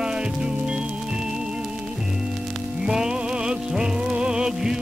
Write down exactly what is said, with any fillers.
I do must hug you.